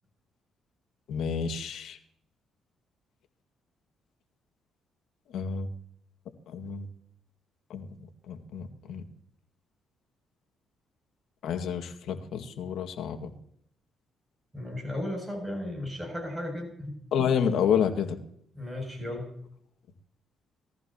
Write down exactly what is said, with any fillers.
ماشي. آه، آه، آه، آه، آه، آه. عايز اشوف لك فزورة صعبة. مش من أولها صعب يعني، مش حاجة حاجة كده. والله هي من اولها كده. ماشي يلا.